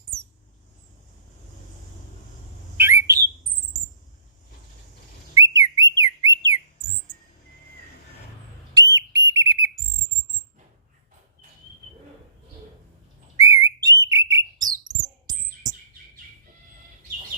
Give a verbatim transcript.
(no speech)